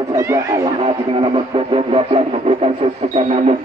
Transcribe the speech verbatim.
saja Al-Hadi dengan nomor dua belas memberikan sesi namun